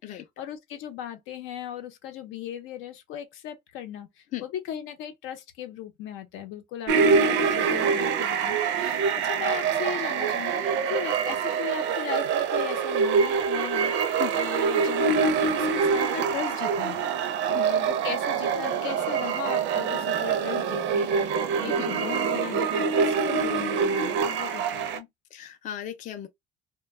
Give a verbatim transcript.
Right. और उसकी जो बातें हैं और उसका जो बिहेवियर है उसको एक्सेप्ट करना, हुँ, वो भी कहीं न कहीं ट्रस्ट के रूप में आता है। बिल्कुल आपने बहुत अच्छे से बताया मुझे। अच्छा, मैं आपसे ये जानना चाहूँगी कि ऐसे कोई आपकी लाइफ़ में कोई ऐसा मोमेंट हुआ हो अ, जहाँ पे आपने किसी के साथ ट्रस्ट जताया और वो कैसे जीता और कैसे रहा आपका वो सफ़र ट्रस्ट जीतने का? ये भी बहुत बड़ी बात है ट्रस्ट को तोड़ने के लिए। आप वो बताइए? हाँ, देखिए